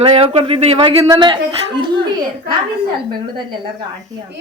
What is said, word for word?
ಹೇಳ್ಕೊಡ್ತಿದ್ದೆ ಇವಾಗಿಂದಾನೆ. ಬೆಂಗಳೂರಲ್ಲಿ ಎಲ್ಲರಿಗೂ ಆಂಟಿ